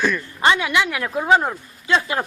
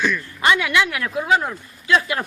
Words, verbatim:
Anne, annene kurban olurum. Dört tane